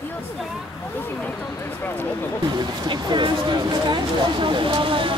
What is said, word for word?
Heel sterk.